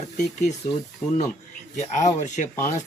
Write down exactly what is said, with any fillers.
કાર્તિકી સુદ પૂનમ જે આ વર્ષે પાંચ